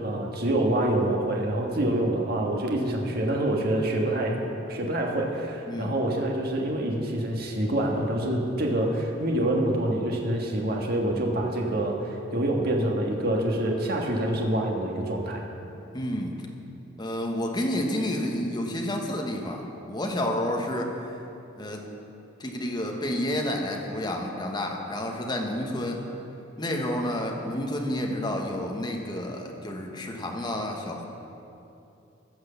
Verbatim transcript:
呃，只有蛙泳我会，然后自由泳的话，我就一直想学，但是我觉得学不太学不太会。然后我现在就是因为已经形成习惯了，就是这个因为游了那么多年就形成习惯，所以我就把这个游泳变成了一个就是下去它就是蛙泳的一个状态。嗯，呃，我跟你经历有些相似的地方。我小时候是，呃，这个这个被爷爷奶奶抚养长大，然后是在农村。那时候呢，农村你也知道有那个就是池塘啊、小